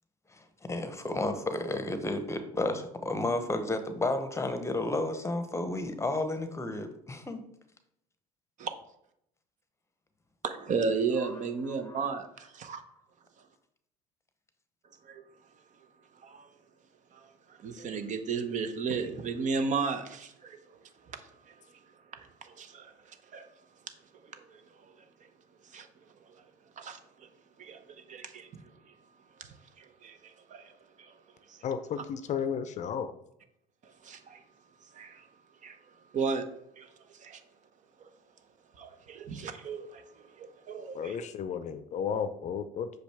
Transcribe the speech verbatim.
Yeah, for motherfucker, I get this bitch busting. Or motherfuckers at the bottom trying to get a low or something for we all in the crib. Yeah, yeah, make me a mod. We finna get this bitch lit. Make me a mod. Oh, fuck, he's turning that shit off. What? Bro, this shit won't even go off, bro. What?